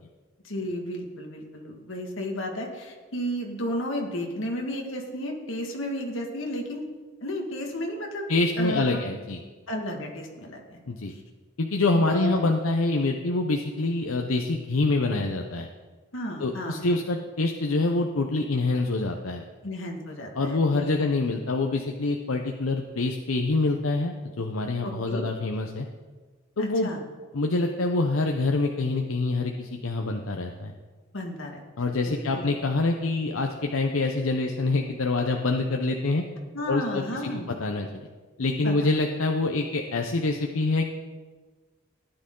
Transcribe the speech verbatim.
जी, बिल्कुल, बिल्कुल, वही सही बात है कि दोनों में देखने में भी एक जैसी है, टेस्ट में भी एक जैसी है, लेकिन नहीं टेस्ट में नहीं मतलब टेस्ट में अलग अ, है। जी, अलग है, टेस्ट में अलग है। जी। क्योंकि जो हमारे यहाँ तो बनता है इमरती वो बेसिकली अ, देसी घी में बनाया जाता है। हाँ, तो हाँ, इसलिए उसका टेस्ट जो है वो टोटली एनहांस हो जाता है इन्हांस हो जाता और है। वो हर जी, जगह नहीं मिलता, वो बेसिकली एक पर्टिकुलर प्लेस पे ही मिलता है, जो हमारे यहाँ बहुत ओके, ज़्यादा फ़ेमस है। तो वो अच्छा, मुझे लगता है वो हर घर में कहीं न कहीं हर किसी के यहाँ बनता रहता है। बनता रहता और है। जैसे कि बिल्कुल, आपने कहा ना कि आज के टाइम पे ऐसी जनरेशन है कि दरवाज़ा बंद कर लेते हैं और उसको हाँ, किसी को हाँ, पता ना चले। लेकिन मुझे पता नहीं लगता है वो एक ऐसी रेसिपी है